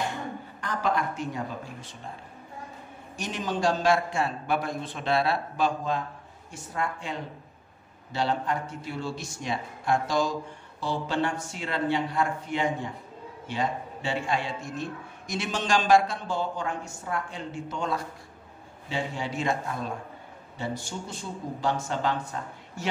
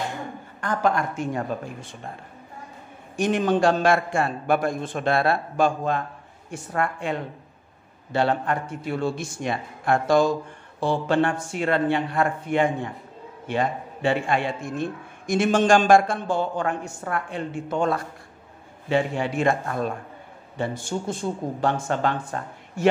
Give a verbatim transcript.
Apa artinya Bapak Ibu Saudara? Ini menggambarkan Bapak Ibu Saudara bahwa Israel dalam arti teologisnya atau oh, penafsiran yang harfiahnya ya dari ayat ini, ini menggambarkan bahwa orang Israel ditolak dari hadirat Allah dan suku-suku bangsa-bangsa